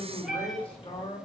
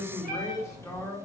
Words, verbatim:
Great star.